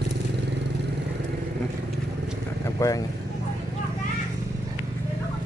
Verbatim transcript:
Em quen